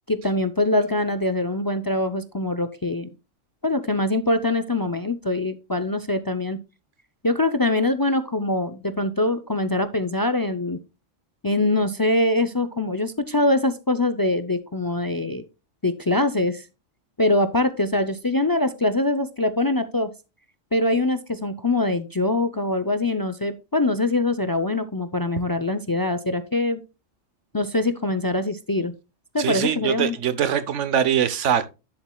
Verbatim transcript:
que también pues las ganas de hacer un buen trabajo es como lo que, pues, lo que más importa en este momento y igual no sé, también, yo creo que también es bueno como de pronto comenzar a pensar en, en no sé, eso como yo he escuchado esas cosas de, de como de, de clases, pero aparte, o sea, yo estoy yendo a las clases esas que le ponen a todos. Pero hay unas que son como de yoga o algo así, no sé, pues no sé si eso será bueno como para mejorar la ansiedad. ¿Será que no sé si comenzar a asistir? ¿Te Sí, parece que sí, yo sería te, bueno? yo te recomendaría exacto.